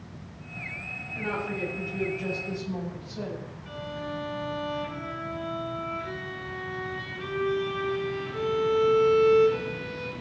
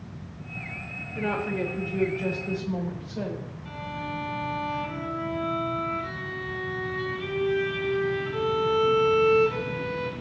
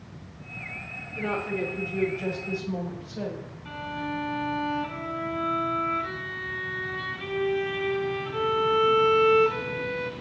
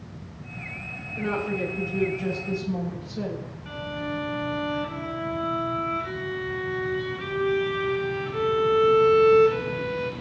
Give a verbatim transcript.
Do not forget that you have just this moment to say.